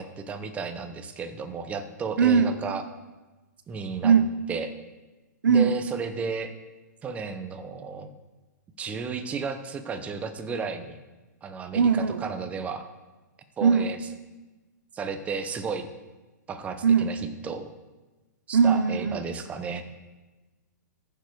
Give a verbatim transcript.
ってたみたいなんですけれども、やっと映画うん、化になっうん、て、で、うん、それで去年のじゅういちがつかじゅうがつぐらいに、あの、アメうリカとカナん、ダでは放映うん、されて、すごい爆発的なヒうん、ットをうした映画ん。ですかね。